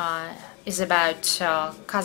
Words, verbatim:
uh, is about uh,